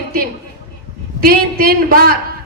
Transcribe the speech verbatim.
तीन तीन तीन बार